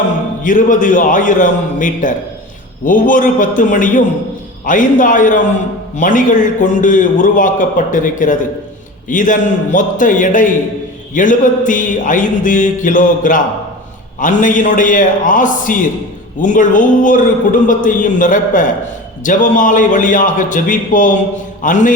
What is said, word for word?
இருபது ஆயிரம் மீட்டர். ஒவ்வொரு பத்து மணியும் ஐந்தாயிரம் மணிகள் கொண்டு உருவாக்கப்பட்டிருக்கிறது. இதன் மொத்த எடை எழுபத்தி ஐந்து கிலோகிராம். அன்னையினுடைய ஆசீர் உங்கள் ஒவ்வொரு குடும்பத்தையும் நிரப்ப ஜெபமாலை வழியாக ஜெபிப்போம். அன்னை